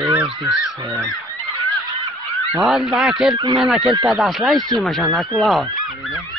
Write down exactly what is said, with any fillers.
Deus do céu. Olha, dá aquele comendo aquele pedaço lá em cima, já, na lá, ó.